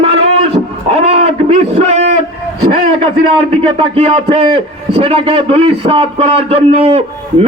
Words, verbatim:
মানুষ অবাক বিস্ময়ে শেখ হাসিনার দিকে তাকিয়ে আছে, সেটাকে ধূলিসাৎ করার জন্য